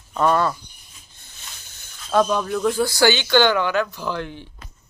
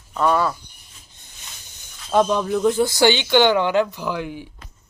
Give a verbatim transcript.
हाँ अब आप लोगों से सही कलर आ रहा है भाई।